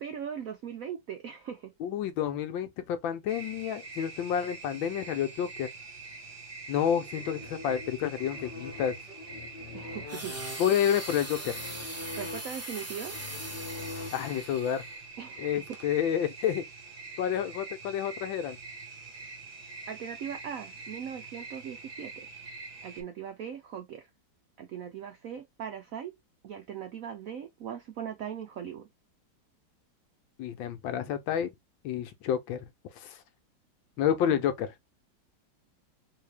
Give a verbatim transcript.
pero el dos mil veinte. Uy, dos mil veinte fue pandemia. Si no estoy mal, en pandemia salió Joker. No, siento que esas películas salieron seguidas. Voy a irme por el Joker. ¿Respuesta definitiva? Ay, me hizo dudar. Este... ¿Cuáles, ¿Cuáles otras eran? Alternativa A, mil novecientos diecisiete. Alternativa B, Joker. Alternativa C, Parasite. Y alternativa D, Once Upon a Time in Hollywood. Y está en Parasite y Joker. Me voy por el Joker.